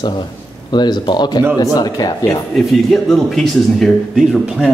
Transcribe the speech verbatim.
So, well, that is a ball. Okay, no, that's well, not a cap. Yeah. If, if you get little pieces in here, these are planted.